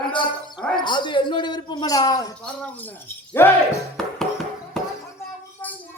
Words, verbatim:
அது என்னோட விருப்பம்டா.